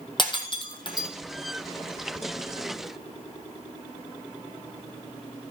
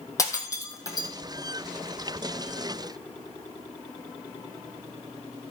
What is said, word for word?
(no speech)